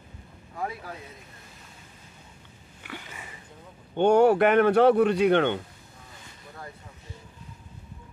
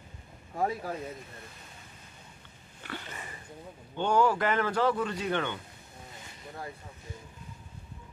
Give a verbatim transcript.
काली काली है ओ गैन में जाओ गुरुजी गणो।